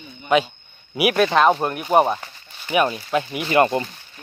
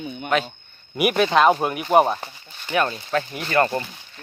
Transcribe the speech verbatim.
ไปหนีไปเท้าเพิงดีกว่าว่ะเนี่ยนี่ไปหนีพี่น้องผม